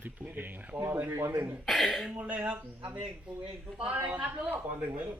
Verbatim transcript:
ที่ปลูกเองนะครับปออะไรปอหนึ่งเองหมดเลยครับทำเองปลูกเองทุกขั้นตอนครับลูกปอหนึ่งไหมลูก